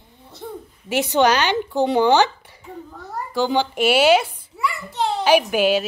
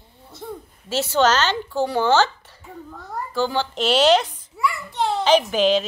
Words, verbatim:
This one, kumot. Kumot is? Ay, very